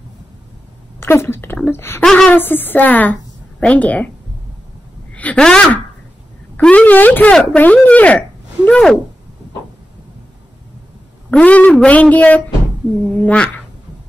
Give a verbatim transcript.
Christmas pajamas. Oh, how is this uh, reindeer? Ah! Green reindeer! Reindeer! No! Green reindeer? Nah.